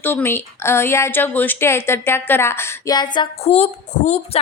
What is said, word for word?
तुम्ही या ज्या गोष्टी आहेत तर त्या करा. याचा खूप खूप